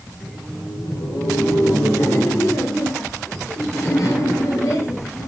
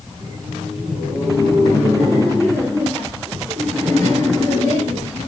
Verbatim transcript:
(no speech)